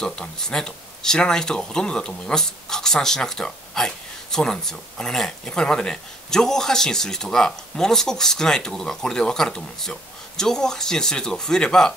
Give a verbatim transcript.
だったんですねと。知らない人がほとんどだと思います。拡散しなくては。はい。そうなんですよ。あのね、やっぱりまだね、情報発信する人がものすごく少ないってことがこれでわかると思うんですよ。情報発信する人が増えれば、